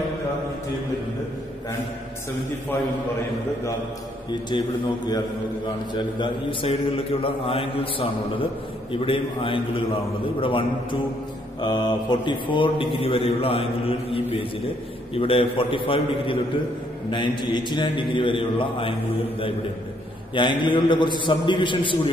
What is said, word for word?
ടേബിളുണ്ട് seventy five എന്ന് പറയുന്നത് ഇതാ ഈ ടേബിൾ നോക്കിയാൽ നമുക്ക് കാണിച്ചാൽ ഇതാ ഈ സൈഡുകളിലൊക്കെയുള്ള ആംഗിൾസ് ആണുള്ളത്. ഇവിടെയും ആംഗിളുകളാണുള്ളത്. ഇവിടെ one two forty four degree വരെയുള്ള ആംഗിളുകൾ ഈ പേജിൽ, ഇവിടെ ഫോർട്ടി ഫൈവ് ഡിഗ്രി തൊട്ട് നയൻറ്റി എയ്റ്റി നയൻ ഡിഗ്രി വരെയുള്ള ആംഗിളുകൾ ഇതാ ഇവിടെ ഉണ്ട്. ഈ ആംഗിളുകളുടെ കുറച്ച് സബ് ഡിവിഷൻസ് കൂടി